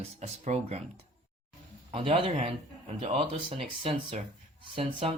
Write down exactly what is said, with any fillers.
as programmed. On the other hand, when the ultrasonic sensor sends some